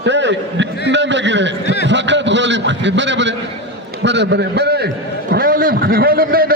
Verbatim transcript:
فقط غالب بره بره بره بره بره غالب غالب